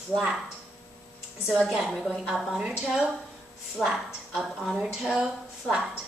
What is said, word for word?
flat. So again, we're going up on our toe, flat, up on our toe, flat,